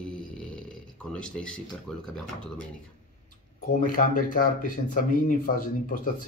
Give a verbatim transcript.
con noi stessi per quello che abbiamo fatto domenica. Come cambia il Carpi senza Mini in fase di impostazione?